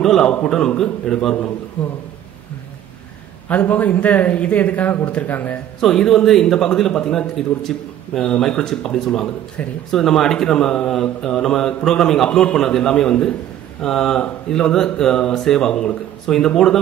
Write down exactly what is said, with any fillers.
அவுட்புட்டை நமக்கு எடுப்பாரு நமக்கு. அது போக இந்த இது எதுக்காக கொடுத்துருக்காங்க? ஸோ இது வந்து இந்த பகுதியில் பார்த்தீங்கன்னா இது ஒரு சிப், மைக்ரோ சிப் அப்படின்னு சொல்லுவாங்க. சரி. ஸோ நம்ம அடிக்கிற நம்ம நம்ம ப்ரோக்ராமிங் அப்லோட் பண்ணது எல்லாமே வந்து இதில் வந்து சேவ் ஆகும் உங்களுக்கு. ஸோ இந்த போர்டு தான்